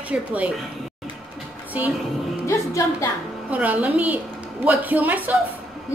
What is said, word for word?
Your plate. See? Just jump down. Hold on, let me... What, kill myself?